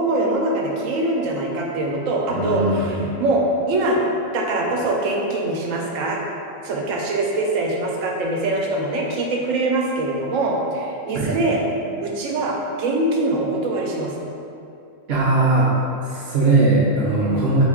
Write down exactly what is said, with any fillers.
も世の中で消えるんじゃないかっていうのと、あともう今だからこそ現金にしますか、そのキャッシュレス決済にしますかって店の人もね聞いてくれますけれども、いずれうちは現金はお断りします。いやー、それ、あの、この前